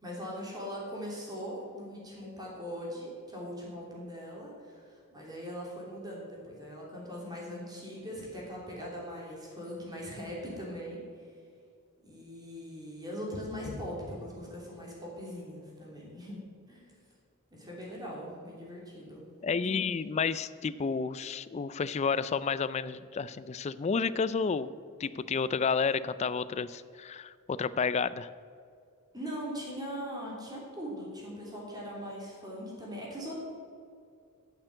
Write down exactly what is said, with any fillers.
Mas lá no show ela começou no ritmo pagode, que é o último álbum dela, mas aí ela foi mudando depois. Aí ela cantou as mais antigas, que tem aquela pegada mais funk, mais rap também. E as outras mais pop, porque as músicas são mais popzinhas também. Isso foi bem legal, bem divertido. É, e, mas, tipo, o festival era só mais ou menos assim dessas músicas ou, tipo, tinha outra galera que cantava outras, outra pegada? Não, tinha, tinha tudo. Tinha um pessoal que era mais funk também. É que eu sou